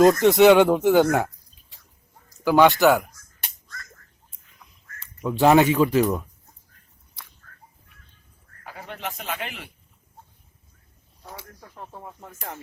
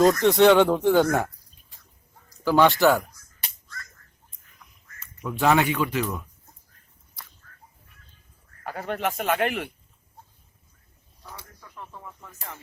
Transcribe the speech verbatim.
ধরতেছে, ওরা ধরতে দেন না, তো মাস্টার ও জানে কি করতে হইব। আকাশ ভাই লাস্টে লাগাইলই।